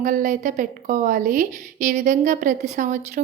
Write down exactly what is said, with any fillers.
పొంగళ్ళు అయితే పెట్టుకోవాలి. ఈ విధంగా ప్రతి సంవత్సరం